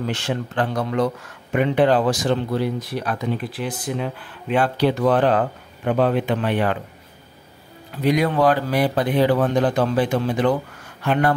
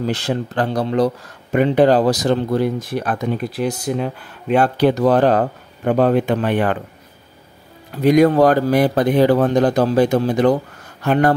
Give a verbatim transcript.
Machine రంగంలో printer అవసరం గురించి అతనికి చేసిన వ్యాఖ్య ద్వారా ప్రభావితమయ్యాడు. విలియం వార్డ్ మే పదిహేడు వందల తొంభై తొమ్మిదిలో హన్నా